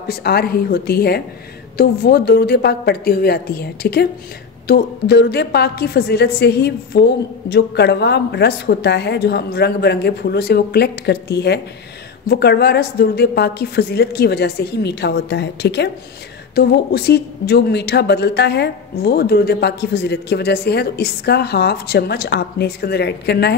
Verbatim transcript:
वापस आ रही होती है तो वो दरूद पाक पढ़ते हुए आती है, ठीक है। तो दरूद पाक की फजीलत से ही वो जो कड़वा रस होता है जो हम रंग बिरंगे फूलों से वो कलेक्ट करती है, वो कड़वा रस दरूद पाक की फजीलत की वजह से ही मीठा होता है, ठीक है। तो वो उसी जो मीठा बदलता है वो दरूद पाक की फजीलत की वजह से है। तो इसका हाफ चम्मच आपने इसके अंदर ऐड करना है।